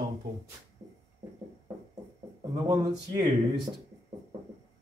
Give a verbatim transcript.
example. And the one that's used